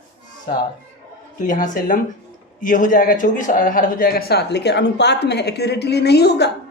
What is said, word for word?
सात। तो यहाँ से लंब ये हो जाएगा चौबीस और हर हो जाएगा सात, लेकिन अनुपात में है, एक्यूरेटली नहीं होगा।